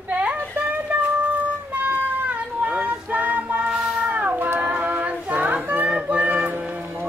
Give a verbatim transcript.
Belum nan wasamawan sama